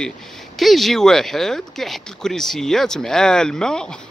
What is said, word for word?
كيجي واحد كيحط الكريسيات مع الماء